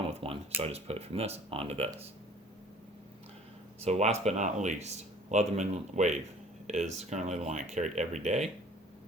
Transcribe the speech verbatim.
with one, so I just put it from this onto this. So last but not least, Leatherman Wave is currently the one I carry every day.